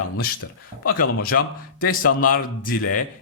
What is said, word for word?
yanlıştır. Bakalım hocam, destanlar dile